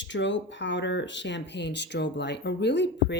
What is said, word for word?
Strobe Powder Champagne Strobe Light, a really pretty